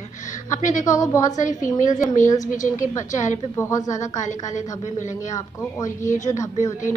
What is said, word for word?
आपने देखा होगा बहुत सारी फीमेल्स या मेल्स भी जिनके चेहरे पे बहुत ज़्यादा काले काले धब्बे मिलेंगे आपको, और ये जो धब्बे होते हैं